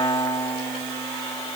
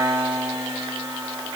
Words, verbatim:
(no speech)